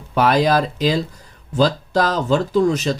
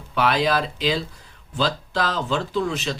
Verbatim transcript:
pi R L વત્તા વર્તુળનું ક્ષેત્ર